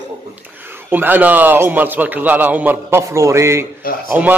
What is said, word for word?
ومعنا عمر تبارك الله على عمر بافلوري. عمر